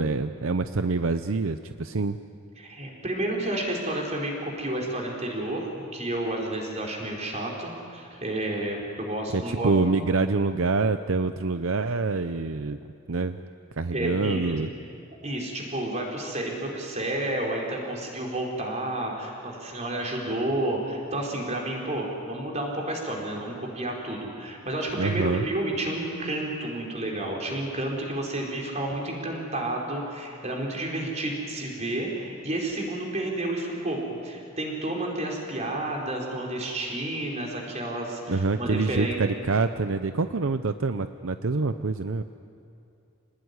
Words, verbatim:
É, é uma história meio vazia, tipo assim? Primeiro que eu acho que a história foi meio que copiou a história anterior, o que eu às vezes acho meio chato. É, eu Que é gosto, não tipo gosto. migrar de um lugar até outro lugar e, né, É, carregando. e, isso, tipo, vai pro céu, ele foi pro céu, aí tá- conseguiu voltar, Nossa Senhora ajudou. Então, assim, pra mim, pô, vamos mudar um pouco a história, né? Não vamos copiar tudo. Mas eu acho que o primeiro Aham. filme tinha um encanto muito legal. Tinha um encanto que você via e ficava muito encantado, era muito divertido de se ver. E esse segundo perdeu isso um pouco. Tentou manter as piadas nordestinas, aquelas, Aham, uma aquele jeito referência. caricato, né? De, qual que é o nome do ator? Ma- Matheus alguma coisa, né?